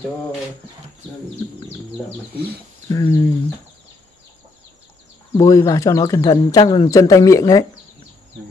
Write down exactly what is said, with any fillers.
cho lợn một tí. Ừ. Bôi vào cho nó cẩn thận, chắc là chân tay miệng đấy.